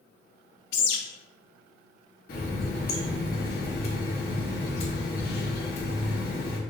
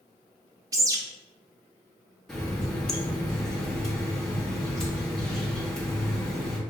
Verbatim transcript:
(no speech)